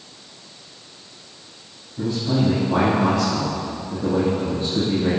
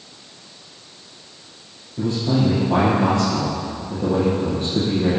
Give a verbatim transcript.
It was plainly quite impossible that the wait clothes could be ready